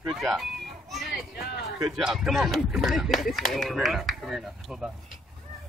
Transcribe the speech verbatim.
Good job. Good job. Good job. Come, Come on. Here now. Come here now. Come here now. Come here now. Hold on.